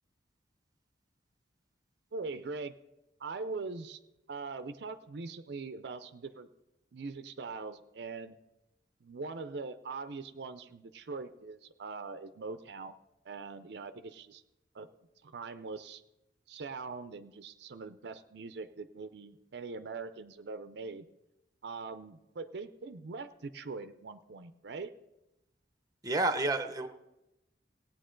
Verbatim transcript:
Hey, Greg. I was, uh, we talked recently about some different music styles, and one of the obvious ones from Detroit is, uh, is Motown. And, you know, I think it's just a timeless sound and just some of the best music that maybe any Americans have ever made. Um, but they, they left Detroit at one point, right? Yeah, yeah.